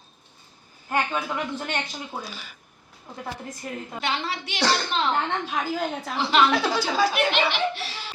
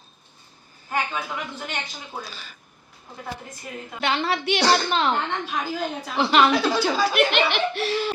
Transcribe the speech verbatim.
হ্যাঁ একেবারে তোমরা দুজনে একসঙ্গে করে নাও ওকে তাড়াতাড়ি ছেড়ে দিতে ডান হাত দিয়ে হাত নাও ডান হাত ভারী হয়ে গেছে আমি